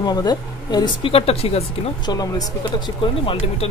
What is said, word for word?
আমাদের এর স্পিকারটা ঠিক আছে কিনা, চলো আমরা স্পিকারটা চেক করে নিই। মাল্টিমিটার